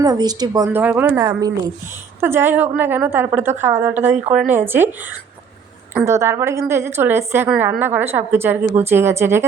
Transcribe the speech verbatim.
না বৃষ্টি বন্ধ হওয়ার কোনো নামই নেই। তো যাই হোক না কেন, তারপরে তো খাওয়া দাওয়াটা তৈরি করে নিয়েছি। তো তারপরে কিন্তু এই যে চলে এসেছি এখন রান্না করে, সব কিছু আর কি গুছিয়ে গেছে রেখে